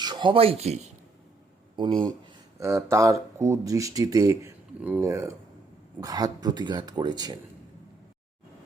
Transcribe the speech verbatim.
সবাইকেই উনি তার কুদৃষ্টিতে ঘাত প্রতিঘাত করেছেন।